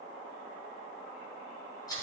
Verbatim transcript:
(no speech)